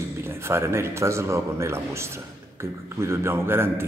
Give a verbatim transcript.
possibile fare né il trasloco né la mostra, qui dobbiamo garantire